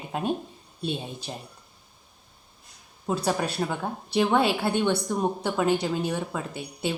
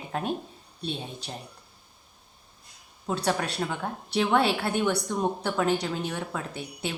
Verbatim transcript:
ठिकाणी लिहायचे आहेत. पुढचा प्रश्न बघा. जेव्हा एखादी वस्तू मुक्तपणे जमिनीवर पडते तेव्हा